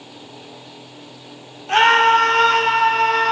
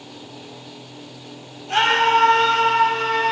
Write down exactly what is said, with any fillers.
(no speech)